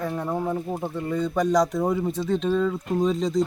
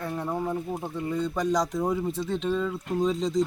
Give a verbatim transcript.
എങ്ങനെ വന്നാലും കൂട്ടത്തിൽ ഇപ്പം എല്ലാത്തിനും ഒരുമിച്ച് തീറ്റ എടുക്കുന്നു വലിയ തീറ്റ